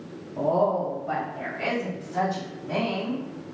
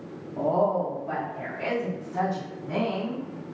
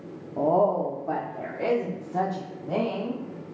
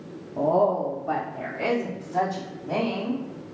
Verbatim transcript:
Oh, but there isn't such a thing.